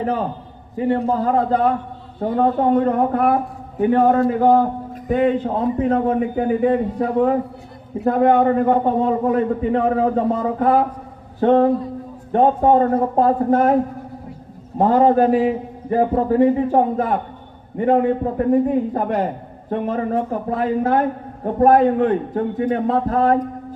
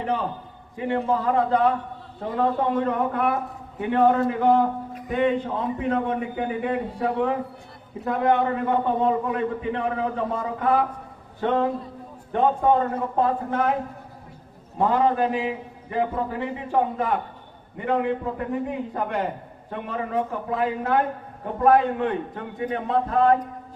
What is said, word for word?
Sini Maharaja Sonatong Wiroha Sini Oranigo Tej Ampinago Candidate Hisabu Hisabe Oranigo Kamal Kole Tini Orano Damarokha Sun Job Oranigo Pasnai Maharaja ni Je Protiniti Chongjak Nironi Protiniti Hisabe Jung Orano Kaplaying Nai Kaplaying Lui Jung Sini Mathai